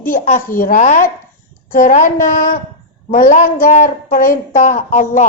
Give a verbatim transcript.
di akhirat kerana melanggar perintah Allah.